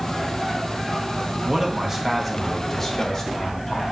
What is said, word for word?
One of my spasms of disgust and